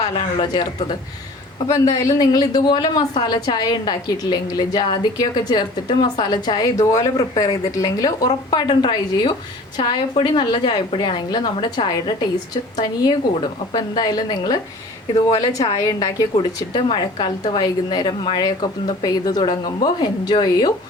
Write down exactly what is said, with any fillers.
പാലാണല്ലോ ചേർത്തത്. അപ്പോൾ എന്തായാലും നിങ്ങൾ ഇതുപോലെ മസാല ചായ ഉണ്ടാക്കിയിട്ടില്ലെങ്കിൽ, ജാതിക്കയൊക്കെ ചേർത്തിട്ട് മസാല ചായ ഇതുപോലെ പ്രിപ്പയർ ചെയ്തിട്ടില്ലെങ്കിൽ ഉറപ്പായിട്ടും ട്രൈ ചെയ്യൂ. ചായപ്പൊടി നല്ല ചായപ്പൊടി ആണെങ്കിൽ നമ്മുടെ ചായയുടെ ടേസ്റ്റ് തനിയെ കൂടും. അപ്പോൾ എന്തായാലും നിങ്ങൾ ഇതുപോലെ ചായ ഉണ്ടാക്കി കുടിച്ചിട്ട് മഴക്കാലത്ത് വൈകുന്നേരം മഴയൊക്കെ ഒന്ന് പെയ്തു തുടങ്ങുമ്പോൾ എൻജോയ് ചെയ്യൂ.